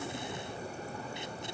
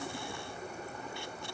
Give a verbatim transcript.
(no speech)